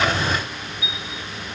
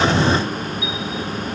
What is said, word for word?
(no speech)